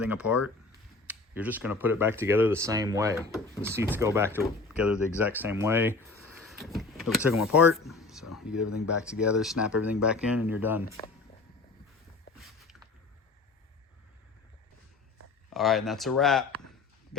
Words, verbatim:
thing apart, you're just going to put it back together the same way. The seats go back together the exact same way that we took them apart. So you get everything back together, snap everything back in, and you're done. All right, and that's a wrap.